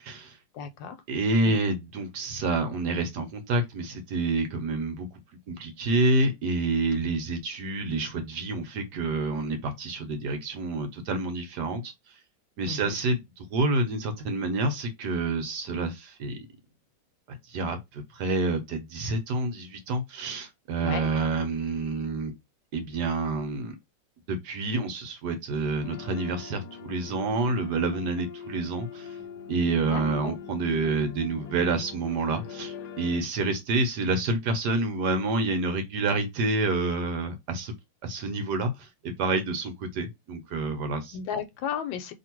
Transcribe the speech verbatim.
D'accord. Et donc ça on est restés en contact, mais c'était quand même beaucoup plus compliqué et les études, les choix de vie ont fait qu'on est partis sur des directions, heu, totalement différentes. Mais Mmh c'est mh. assez drôle d'une certaine manière, c'est que cela fait, on va dire à peu près, heu, peut-être dix-sept ans, dix-huit ans. Ouais. Hem, et bien, depuis, on se souhaite, heu, notre anniversaire tous les ans, le bah, la bonne année tous les ans et heu, on D'accord. prend de des nouvelles à ce moment-là et c'est resté, c'est la seule personne où vraiment il y a une régularité, heu, à ce p à ce niveau-là et pareil de son côté. Donc heu, voilà, c D'accord, mais c'est